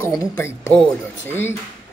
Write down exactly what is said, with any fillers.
como para ir polo, ¿sí?